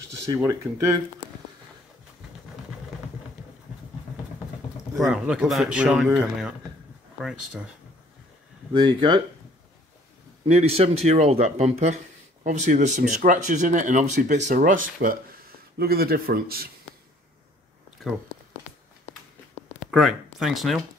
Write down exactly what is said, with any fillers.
just to see what it can do. Wow, look at that shine coming up. Great stuff. There you go. Nearly seventy year old, that bumper. Obviously there's some yeah. scratches in it and obviously bits of rust, but look at the difference. Cool. Great. Thanks, Neil.